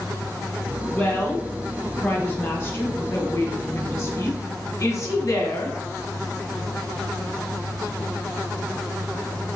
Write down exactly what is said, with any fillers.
Well, cried his master, without waiting for him to speak, is he there?